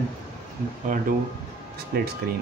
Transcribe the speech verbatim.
Do split screen.